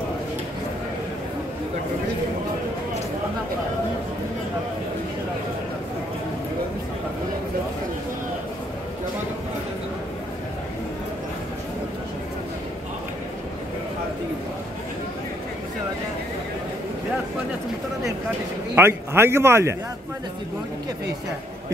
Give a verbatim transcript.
Hangi, hangi mahalle? Beyaz Mahallesi, Gölcük Kefe ise.